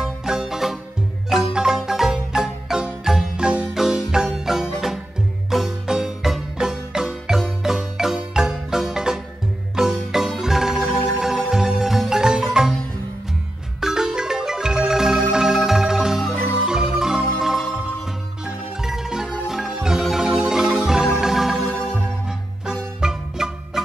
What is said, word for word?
(no speech)